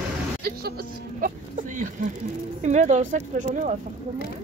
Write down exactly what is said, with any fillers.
Il me met dans le sac toute la journée, on va faire comment?